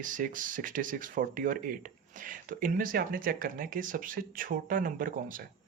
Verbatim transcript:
Six, sixty six, forty और eight. तो इनमें से आपने चेक करना है कि सबसे छोटा नंबर कौन सा है।